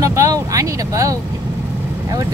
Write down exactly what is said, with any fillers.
A boat. I need a boat.